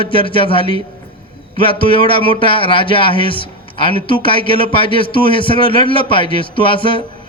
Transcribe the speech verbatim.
चर्चा झाली किंवा तू एवढा मोठा राजा आहेस आणि तू काय केलं पाहिजेस, तू हे सगळं लढलं पाहिजेस, तू असं